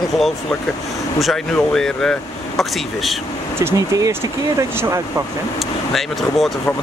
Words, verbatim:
Ongelooflijk uh, hoe zij nu alweer uh, actief is. Het is niet de eerste keer dat je zo uitpakt, hè? Nee, met de geboorte van mijn